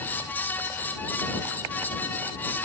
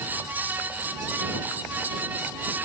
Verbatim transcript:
(no speech)